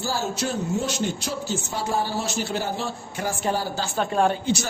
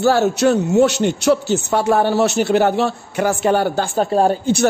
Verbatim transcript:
Sizlar uchun moshni, cho'tki sifatlarini moshni qilib beradigan kraskalari, dastavkalari ichida